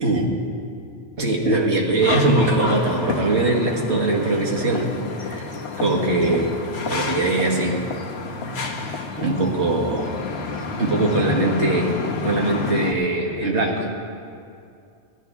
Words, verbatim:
Sí, no, y y eso nunca me ha pasado. También el éxito de la improvisación. Como que me quedé así, un poco, un poco con la mente, con la mente en blanco.